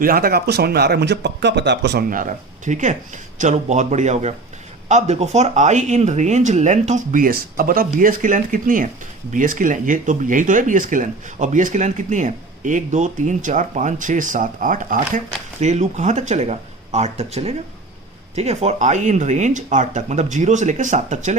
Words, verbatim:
तो यहाँ तक आपको समझ में आ रहा है, मुझे पक्का पता है आपको समझ में आ रहा है, ठीक है। चलो बहुत बढ़िया हो गया। अब देखो for I in range length of B S, अब बताओ बी एस की लेंथ कितनी है, बी एस की लेंथ ये तो यही तो है बी एस की लेंथ, और बी एस की लेंथ कितनी है, एक दो तीन चार पाँच छः सात आठ, आठ है, तो ये लूप कहाँ तक चलेगा, आठ तक चलेगा, ठीक है। फॉर आई इन रेंज आठ तक, मतलब जीरो से लेकर सात तक चलेगा।